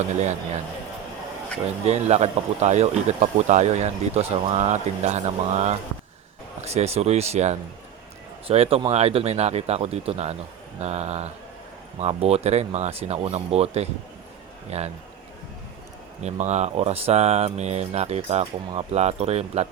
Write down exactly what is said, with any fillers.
nila yan, yan. So and then lakad pa po tayo, ikot pa po tayo yan dito sa mga tindahan ng mga accessories yan. So etong mga idol, may nakita ko dito na ano, na mga bote rin, mga sinaunang bote. Yan. May mga orasan, may nakita akong mga plato rin, plat